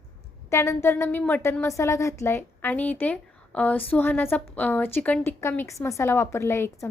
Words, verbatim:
त्यानंतरनं मी mutton मसाला घातला आहे आणि इथे सुहानाचा चिकन टिक्का मिक्स मसाला वापरला आहे एक चमचा.